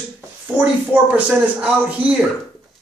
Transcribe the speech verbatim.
forty-four percent is out here.